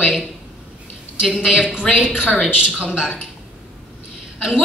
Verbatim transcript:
way, didn't they have great courage to come back? And